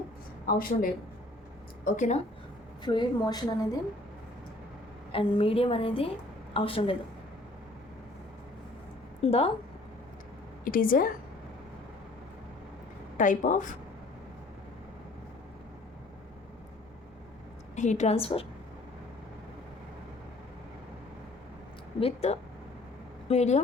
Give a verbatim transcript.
అవసరం లేదు. ఓకేనా, ఫ్లూయిడ్ మోషన్ అనేది అండ్ మీడియం అనేది అవసరం లేదు. The it is a type of heat transfer with medium